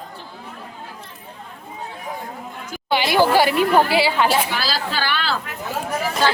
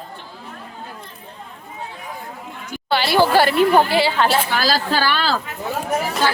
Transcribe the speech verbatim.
हो गर्मी हो गए हालत हालत खराब।